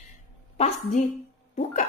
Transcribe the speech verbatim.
Pas dibuka